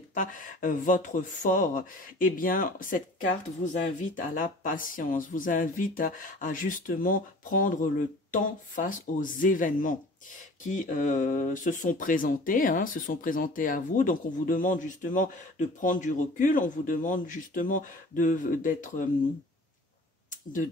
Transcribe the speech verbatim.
pas euh, votre fort, eh bien, cette carte vous invite à la patience, vous invite à, à justement prendre le temps face aux événements qui euh, se sont présentés, hein, se sont présentés à vous. Donc, on vous demande justement de prendre du recul, on vous demande justement de d'être... Euh, de